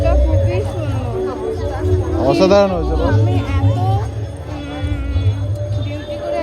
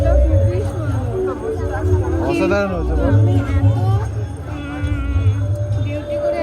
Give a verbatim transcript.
খুবই সুন্দর, অসাধারণ হয়েছে। আমি এত